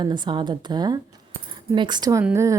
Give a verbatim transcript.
அந்த சாதத்தை. நெக்ஸ்ட்டு வந்து